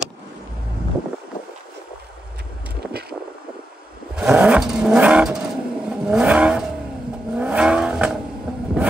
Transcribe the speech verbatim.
(no speech)